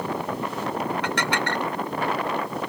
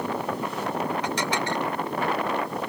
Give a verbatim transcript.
(no speech)